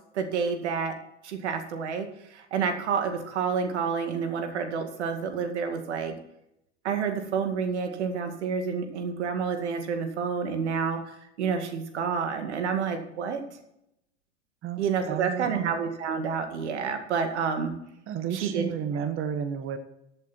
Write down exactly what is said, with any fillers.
the day that she passed away. And I called, it was calling, calling. And then one of her adult sons that lived there was like, I heard the phone ringing. I came downstairs and, and grandma was answering the phone. And now, you know, she's gone. And I'm like, what? Oh, You know, so that's kind of sad. how we found out. Yeah. But um, At least she she did. remembered and would